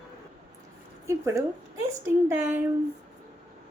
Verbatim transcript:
ఇప్పుడు tasting time.